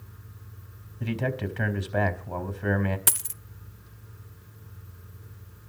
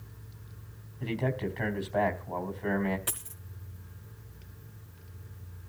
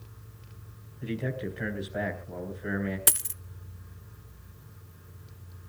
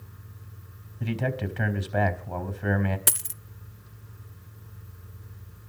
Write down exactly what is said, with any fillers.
The detective turned his back while the fair man